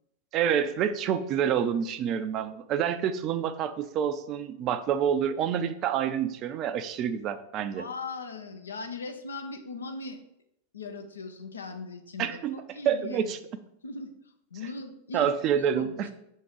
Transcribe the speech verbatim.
Evet ve çok güzel olduğunu düşünüyorum ben bunu. Özellikle tulumba tatlısı olsun, baklava olur. Onunla birlikte ayran içiyorum ve aşırı güzel bence. Aa, yani resmen bir umami yaratıyorsun kendi içinde. Çok ilginç. Evet. Bunu ilk Tavsiye defa ederim. duymuştum.